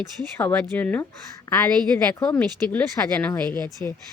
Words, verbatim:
সবার জন্য। আর এই যে দেখো মিষ্টিগুলো সাজানো হয়ে গেছে।